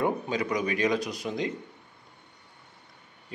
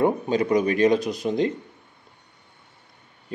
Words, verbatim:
మీరు ఇప్పుడు వీడియోలో చూస్తుంది